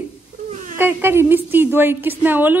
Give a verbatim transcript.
Kari misti doi kisna olu